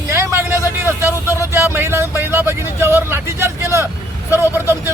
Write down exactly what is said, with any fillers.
न्याय मागण्यासाठी रस्त्यावर उतरलो, त्या महिला महिला भगिनींच्यावर लाठीचार्ज केलं. सर्वप्रथम ते